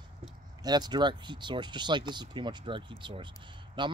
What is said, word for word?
And that's a direct heat source, just like this is pretty much a direct heat source.